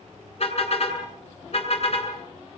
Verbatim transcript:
(no speech)